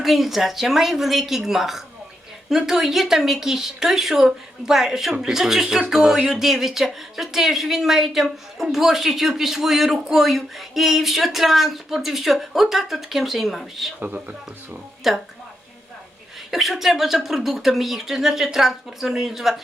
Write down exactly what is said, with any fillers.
Організація має великий гмах. Ну то є там якийсь той, що щоб за чистотою дивиться, за те, що він має там уборщицю під своєю рукою, і все, транспорт, і все. Отато таким займався. Тато так працював? Так. Якщо треба за продуктами їхати, значить транспорт організувати.